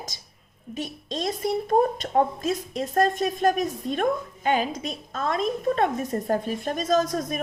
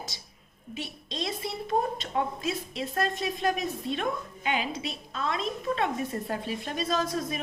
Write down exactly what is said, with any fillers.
the S input of this S R flip-flop is zero and the R input of this S R flip-flop is also zero.